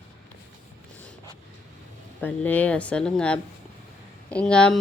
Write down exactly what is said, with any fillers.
భలే అసలు ఇంకా ఇంకా